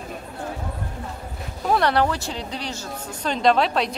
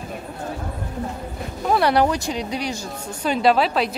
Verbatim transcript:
Вон она, очередь движется. Сонь, давай пойдем.